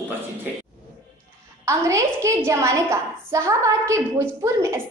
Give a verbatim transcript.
उपस्थित थे। अंग्रेज के जमाने का शाहाबाद के भोजपुर में